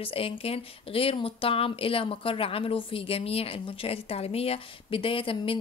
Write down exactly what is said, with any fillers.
أيا كان غير مطعم إلى مقر عمله في جميع المنشآت التعليمية بداية من